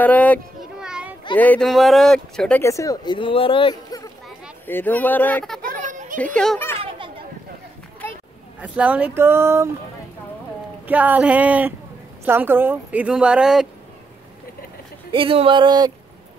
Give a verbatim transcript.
मुबारक। ये ईद मुबारक। छोटे कैसे हो? ईद मुबारक। ईद मुबारक। ठीक हो? अस्सलाम वालेकुम। क्या हाल है? सलाम करो। ईद मुबारक। ईद मुबारक।